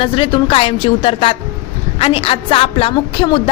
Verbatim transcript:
नजरेतून कायमची उतरतात. आणि आजचा आपला मुख्य मुद्दा